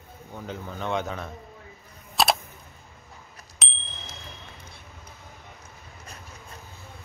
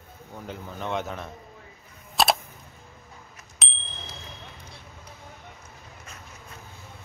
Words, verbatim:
ગોંડલમાં નવા ધાણા